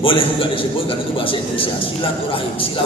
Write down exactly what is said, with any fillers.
Boleh juga disebut karena itu bahasa Indonesia, silaturahim. Silaturahim